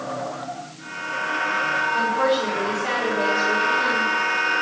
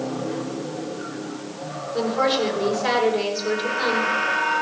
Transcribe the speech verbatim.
Unfortunately, Saturdays were to come.